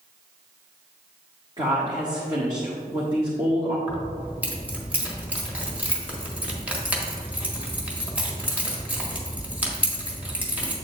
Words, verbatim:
God has finished what these old arms.